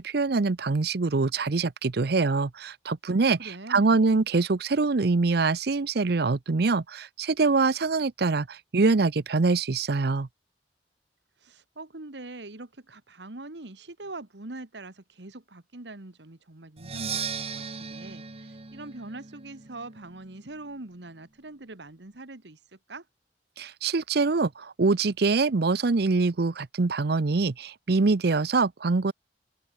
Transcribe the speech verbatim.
표현하는 방식으로 자리 잡기도 해요. 덕분에 그래. 방언은 계속 새로운 의미와 쓰임새를 얻으며 세대와 상황에 따라 유연하게 변할 수 있어요. 어 근데 이렇게 가 방언이 시대와 문화에 따라서 계속 바뀐다는 점이 정말 인상적인 것 같은데 이런 변화 속에서 방언이 새로운 문화나 트렌드를 만든 사례도 있을까? 실제로 오지게, 머선 일이구 같은 방언이 밈이 되어서 광고